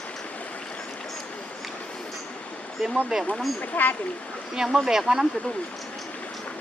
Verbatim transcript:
เดี๋ยวมาแบกว่าน้ำไปท่ากันยังมาแบกว่าน้ำกระดุม